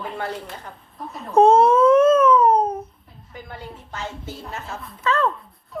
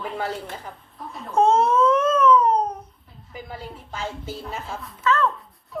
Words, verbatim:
เป็นมะเร็งนะครับเป็นมะเร็งที่ปลายตีนนะครับอ้าว